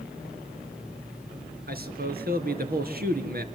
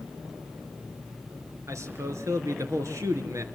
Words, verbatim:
I suppose he'll be the whole shooting then.